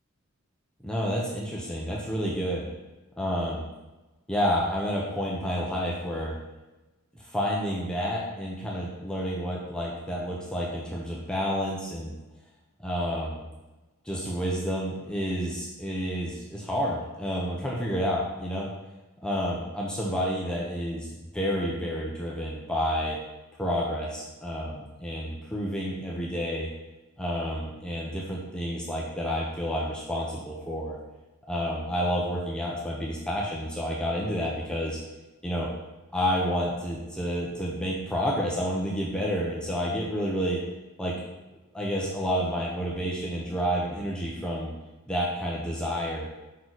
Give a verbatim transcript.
No, that's interesting. That's really good. Um, yeah, I'm at a point in my life where finding that and kind of learning what like that looks like in terms of balance and um, just wisdom is is is hard. Um, I'm trying to figure it out. You know, um, I'm somebody that is very very driven by progress um, and proving every day um, and different things like that I feel I'm responsible for. Um, I love working out; it's my biggest passion, and so I got into that because you know I wanted to to make progress. I wanted to get better, and so I get really really like I guess a lot of my motivation and drive and energy from that kind of desire.